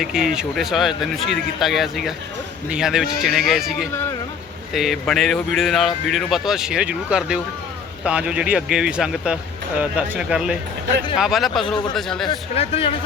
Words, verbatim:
ਕਿ ਛੋਟੇ ਸਾਹਿਬਜ਼ਾਦੇ ਨੂੰ ਸ਼ਹੀਦ ਕੀਤਾ ਗਿਆ ਸੀਗਾ, ਨੀਹਾਂ ਦੇ ਵਿੱਚ ਚਿਣੇ ਗਏ ਸੀਗੇ। ਤੇ ਬਣੇ ਰਹੋ ਵੀਡੀਓ ਦੇ ਨਾਲ, ਵੀਡੀਓ ਨੂੰ ਵੱਧ ਤੋਂ ਵੱਧ ਸ਼ੇਅਰ ਜ਼ਰੂਰ ਕਰ ਦਿਓ ਤਾਂ ਜੋ ਜਿਹੜੀ ਅੱਗੇ ਵੀ ਸੰਗਤ ਦਰਸ਼ਨ ਕਰ ਲੇ। ਹਾਂ ਪਹਿਲਾਂ ਆਪਾਂ ਸਰੋਵਰ ਤਾਂ ਚੱਲਦੇ